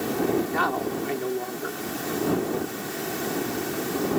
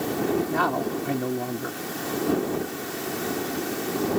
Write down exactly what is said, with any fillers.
Now I no longer.